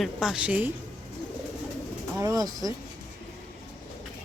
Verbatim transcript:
পাশেই আরও আছে।